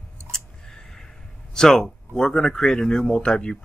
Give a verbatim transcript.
So we're going to create a new multi-view